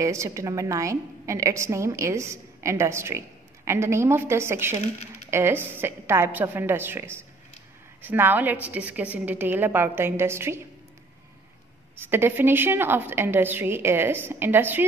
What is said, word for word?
is chapter number nine, and its name is industry. And the name of this section is types of industries. So now let's discuss in detail about the industry. So the definition of the industry is, industry